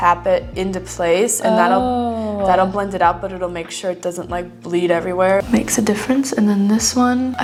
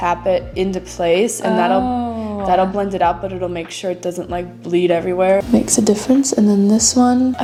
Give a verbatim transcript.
tap it into place, and oh. that'll that'll blend it out, but it'll make sure it doesn't like bleed everywhere. Makes a difference. And then this one,